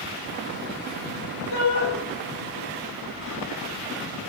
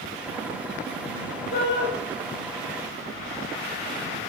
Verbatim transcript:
(no speech)